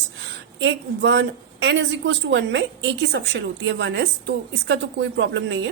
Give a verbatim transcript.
एक one N is equal to one में एक ही सबशेल होती है वन एस, तो इसका तो कोई प्रॉब्लम नहीं है।